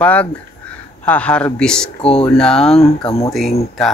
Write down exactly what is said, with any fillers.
pag ha-harvest ko ng kamuting kahoy.